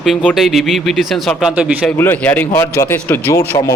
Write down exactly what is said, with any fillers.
supreme কোর্টে review petition সংক্রান্ত বিষয়গুলো হিয়ারিং হওয়ার যথেষ্ট জোর সম্ভব